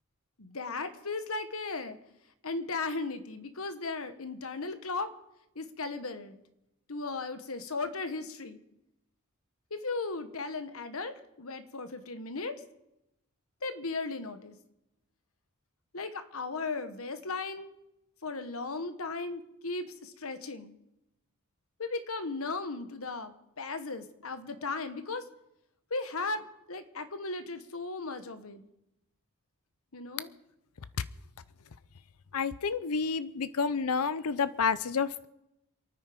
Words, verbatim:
That feels like a eternity because their internal clock is calibrated to a, I would say, shorter history. If you tell an adult wait for fifteen minutes, they barely notice. Like our waistline for a long time keeps stretching. We become numb to the passes of the time because we have like accumulated so much of it, you know? I think we become numb to the passage of